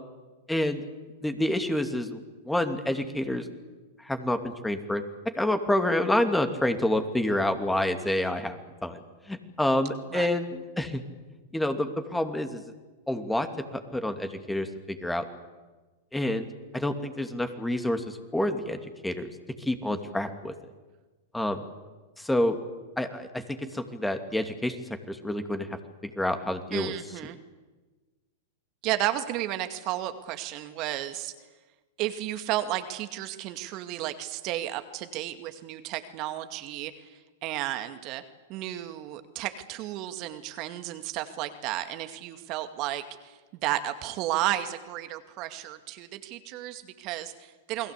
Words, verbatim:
And the the issue is is, one, educators have not been trained for it. Heck, I'm a programmer, and I'm not trained to look figure out why it's A I half the time. Um, Right. and, you know, the the problem is is a lot to put put on educators to figure out, and I don't think there's enough resources for the educators to keep on track with it. Um, so I I I think it's something that the education sector is really going to have to figure out how to deal with soon. Mhm. Yeah, that was gonna be my next follow-up question was if you felt like teachers can truly, like, stay up to date with new technology and uh, new tech tools and trends and stuff like that, and if you felt like that applies a greater pressure to the teachers because they don't